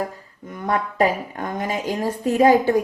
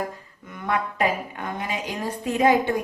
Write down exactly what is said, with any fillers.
mutton അങ്ങനെ സ്ഥിരമായിട്ട്